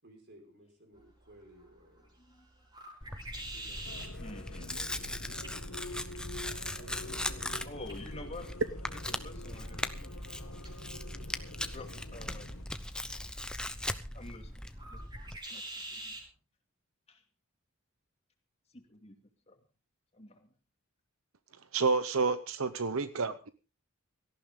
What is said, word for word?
Or you say umesema ukweli or mm-hmm. Oh, you know what? Uh, I'm listening. Secret music, so I'm done. So, so, so to recap,